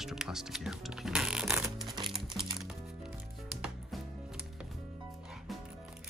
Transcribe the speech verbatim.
Extra plastic you have to peel.